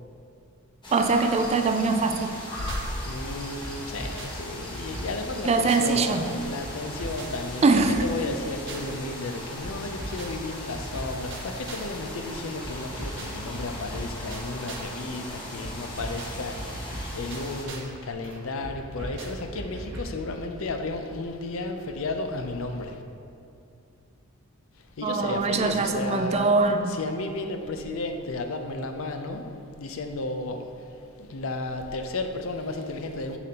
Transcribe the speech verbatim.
O sea que te gusta el camino fácil. Sí. Y ya después lo sencillo. La atención también. Yo voy a decir aquí en el líder que no, yo quiero vivir las obras. ¿Para qué te voy a meter diciendo que no quiero que tu nombre aparezca en una revista, que no aparezca en un calendario, por ahí? Entonces aquí en México seguramente habría un día feriado a mi nombre. Y yo sería oh, eso ya hace un montón. Si a mí viene el presidente a darme la mano diciendo la tercera persona más inteligente del mundo